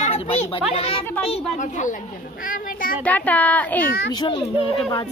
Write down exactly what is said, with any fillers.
Tata. এই ভীষণ বাজি